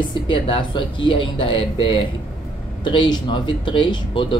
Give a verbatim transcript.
Esse pedaço aqui ainda é B R trezentos e noventa e três, rodovia